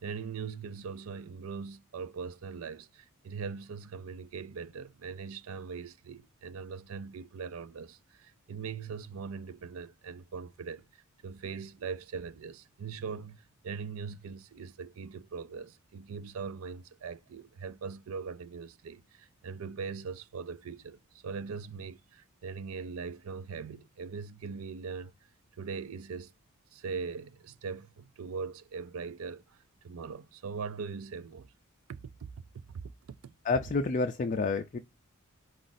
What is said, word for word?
Learning new skills also improves our personal lives. It helps us communicate better, manage time wisely, and understand people around us. It makes us more independent and confident to face life's challenges. In short, learning new skills is the key to progress. It keeps our minds active, helps us grow continuously, and prepares us for the future. So let us make learning a lifelong habit. Every skill we learn today is a say step towards a brighter tomorrow. So what do you say more? Absolutely, you are saying right. It,